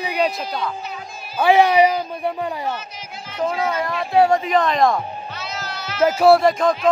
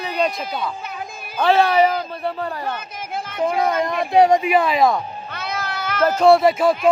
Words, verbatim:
गया छक्का आया आया मजा मार आया सोना आया ते वधिया आया देखो देखो